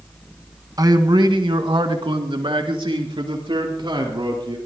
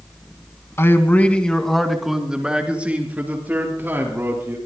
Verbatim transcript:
I am reading your article in the magazine for the third time, wrote you.